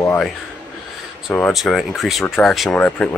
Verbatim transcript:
Why? So I just gotta increase the retraction when I print with